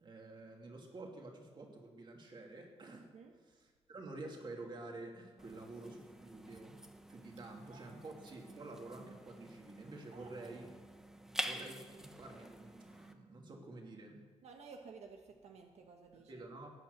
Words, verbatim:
eh, nello squat io faccio squat col bilanciere, mm-hmm. però non riesco a erogare quel lavoro su più, più di tanto, cioè un po' sì, però lavoro anche un quadricipite, invece vorrei, vorrei fare, non so come dire. No, no, io ho capito perfettamente cosa dici. Capito, no?